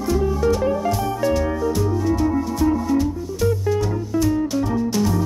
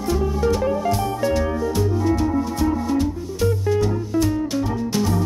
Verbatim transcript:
(no speech)